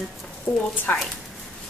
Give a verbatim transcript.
锅菜。